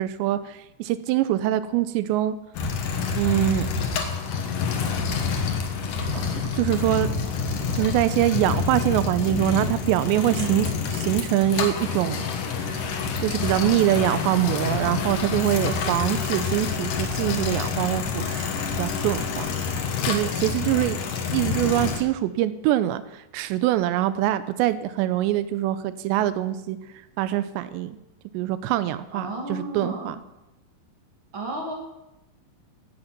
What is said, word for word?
是说一些金属它在空气中，嗯，就是说，就是在一些氧化性的环境中，然后它表面会形形成一一种就是比较密的氧化膜，然后它就会防止金属是进去的氧化物比较钝化，就是其实就是意思就是说金属变钝了、迟钝了，然后不太不再很容易的，就是说和其他的东西发生反应。就比如说抗氧化，就是钝化。哦。